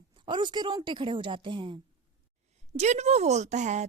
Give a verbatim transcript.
और उसके रोंगटे खड़े हो जाते हैं। जिन वो बोलता है,